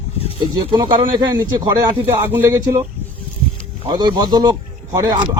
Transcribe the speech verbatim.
এই যে কোনো কারণে এখানে নিচে খড়ের আঁটিতে আগুন লেগেছিল, হয়তো ওই ভদ্রলোক খড়ের